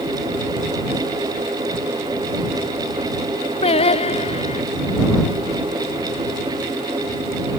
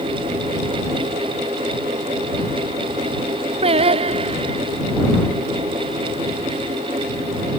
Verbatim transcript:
(no speech)